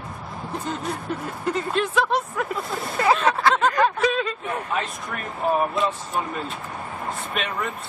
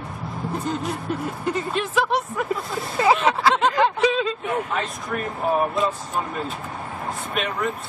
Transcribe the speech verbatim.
You're so silly. Ice cream, uh, what else is on the menu? Spare ribs.